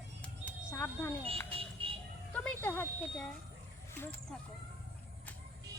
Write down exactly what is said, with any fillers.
সাবধানে, তুমি তো হাঁটতে চাও, বসে থাকো।